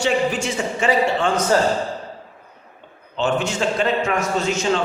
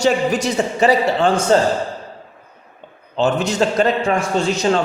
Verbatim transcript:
check which is the correct answer or which is the correct transposition of